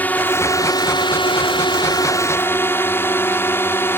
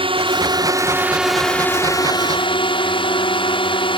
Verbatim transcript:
(no speech)